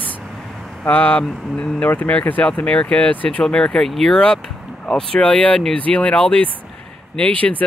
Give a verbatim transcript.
um, North America, South America, Central America, Europe, Australia, New Zealand, all these nations that